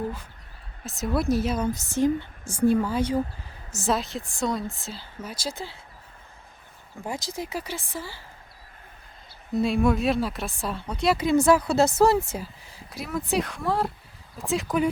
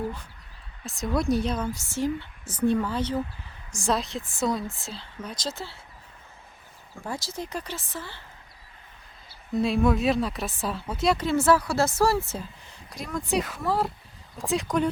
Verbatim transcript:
був. А сьогодні я вам всім знімаю захід сонця. Бачите? Бачите, яка краса? Неймовірна краса. От я, крім заходу сонця, крім оцих хмар, оцих кольорів,